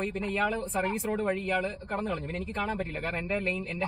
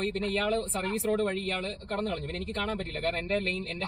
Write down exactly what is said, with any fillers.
പിന്നെ ഇയാൾ service road വഴി ഇയാൾ കടന്നു കളഞ്ഞു. പിന്നെ എനിക്ക് കാണാൻ പറ്റില്ല, കാരണം എൻ്റെ ലൈൻ എൻ്റെ